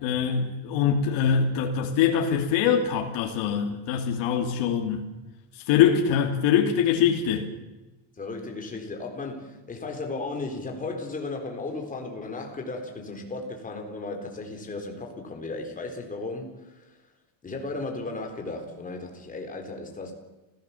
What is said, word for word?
Äh, und äh, dass, dass der da verfehlt hat, also das ist alles schon verrückt, verrückte Geschichte. Verrückte Geschichte. Ob man, ich weiß aber auch nicht, ich habe heute sogar noch beim Autofahren darüber nachgedacht, ich bin zum Sport gefahren und nochmal tatsächlich ist mir das in den Kopf gekommen wieder. Ich weiß nicht warum. Ich habe heute mal drüber nachgedacht und dann dachte ich, ey Alter, ist das